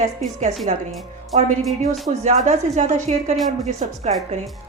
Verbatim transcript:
Recipes कैसी लग रही हैं, और मेरी वीडियोस को ज़्यादा से ज़्यादा शेयर करें और मुझे सब्सक्राइब करें।